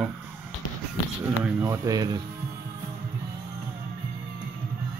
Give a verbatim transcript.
I don't even know what day it is.